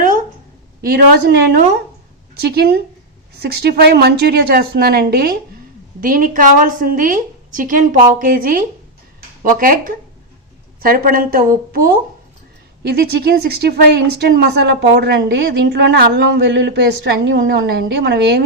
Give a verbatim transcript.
ఈరోజు నేను chicken sixty five Manchuria చేస్తున్నానండి. దీనికి కావాల్సింది చికెన్ పావు కేజీ, ఒక ఎగ్, సరిపడంత ఉప్పు. ఇది chicken sixty five instant masala powder అండి. దీంట్లోనే అల్లం వెల్లుల్లి పేస్ట్ అన్నీ ఉండి ఉన్నాయండి. మనం ఏమి